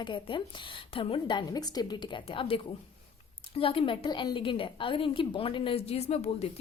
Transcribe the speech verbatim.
कहते हैं thermodynamic stability कहते हैं। अब देखो, जो कि मेटल एंड लिगेंड है, अगर इनकी बॉन्ड एनर्जीज में बोल देती